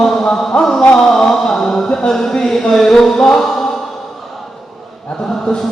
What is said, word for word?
আল্লাহ কারো কলবি গায়রুল্লাহ। এত